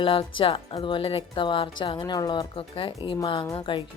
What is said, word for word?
വളർച്ച അതുപോലെ രക്തവാർച്ച അങ്ങനെയുള്ളവർക്കൊക്കെ ഈ മാങ്ങ കഴിക്കും.